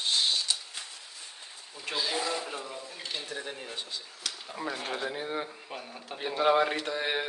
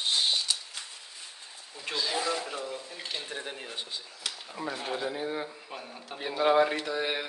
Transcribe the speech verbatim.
Mucho curro, pero entretenido, eso sí. Hombre, entretenido. Bueno, tampoco... viendo la barrita de...